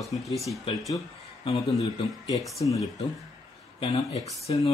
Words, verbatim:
cos matrix equal to നമുക്ക് എന്ത് കിട്ടും? X എന്ന് കിട്ടും. കാരണം X എന്ന്